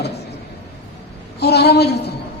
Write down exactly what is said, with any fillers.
ಅವ್ರು ಆರಾಮಾಗಿರ್ತಾರೆ.